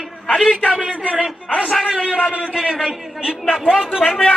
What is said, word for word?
அறிவிக்காமல் இருக்கிறீர்கள், அரசாங்கம் வெளியிடாமல் இருக்கிறீர்கள். இந்த போக்கு வன்மையாக